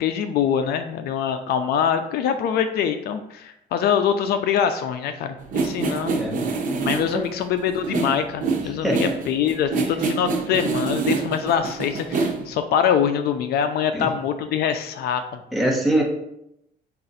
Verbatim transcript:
fiquei de boa, né? Dei uma acalmada, porque eu já aproveitei, então, fazendo outras obrigações, né, cara? Ensinando. Mas meus amigos são bebedor demais, cara. Meus amigos é peda, todo final de semana, desde começa na sexta, só para hoje no domingo. Aí amanhã tá morto de ressaca. É assim.